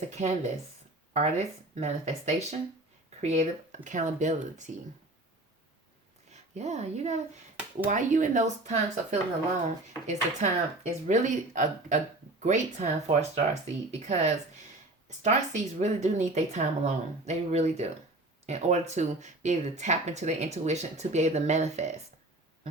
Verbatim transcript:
The canvas, artist, manifestation, creative accountability. Yeah, you gotta, while you in those times of feeling alone, is the time, is really a, a great time for a starseed, because starseeds really do need their time alone. They really do. In order to be able to tap into their intuition, to be able to manifest.